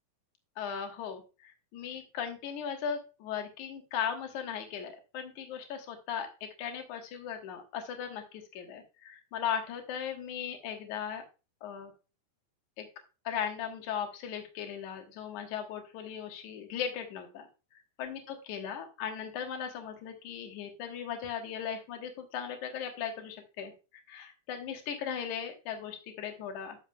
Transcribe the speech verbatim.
अ, हो. मी कंटिन्यू असं वर्किंग काम असं नाही केलंय. पण ती गोष्ट स्वतः एकट्याने पर्स्यू करणं असं तर नक्कीच केलंय. मला आठवतंय मी एकदा अ, एक रँडम जॉब सिलेक्ट केलेला, जो माझ्या पोर्टफोलिओशी रिलेटेड नव्हता. पण मी तो केला आणि नंतर मला समजलं, की हे तर मी माझ्या रिअल लाईफमध्ये खूप चांगल्या प्रकारे अप्लाय करू शकते. तर मी स्टिक राहिले त्या गोष्टीकडे थोडा.